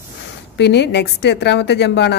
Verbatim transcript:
പിന്നെ നെക്സ്റ്റ് എത്രാമത്തെ ജമ്പാണ്?